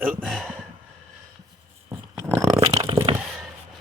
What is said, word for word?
Oh.